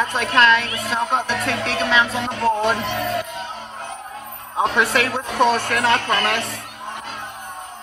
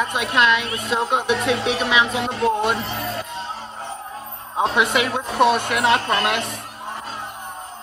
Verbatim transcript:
That's okay, we've still got the two big amounts on the board. I'll proceed with caution, I promise.